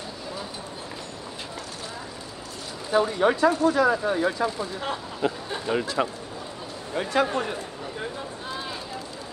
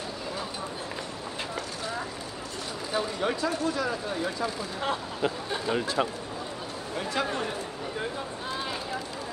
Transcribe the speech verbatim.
자, 우리 열창 포즈 하나 할까요? 열창 포즈. 열창. 열창 포즈.